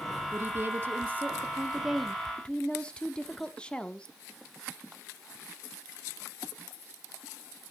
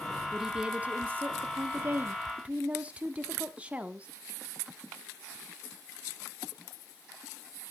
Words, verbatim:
Would he be able to insert the point again between those two difficult shells?